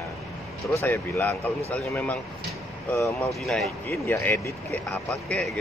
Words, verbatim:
Terus saya bilang kalau misalnya memang e, mau dinaikin ya edit kayak apa kayak